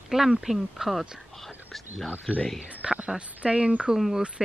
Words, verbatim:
glamping pod. Oh, it looks lovely. Part of our stay in Cornwall